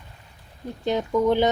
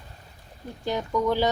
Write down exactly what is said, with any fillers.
ไม่เจอปูเลย